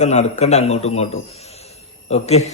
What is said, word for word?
നടക്കണ്ട അങ്ങോട്ടും ഇങ്ങോട്ടും. ഓക്കെ.